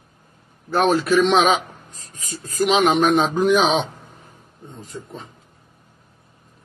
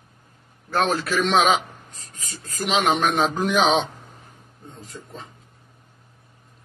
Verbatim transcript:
Gawal Kirimara, Soumana Mena Dunia, c'est quoi?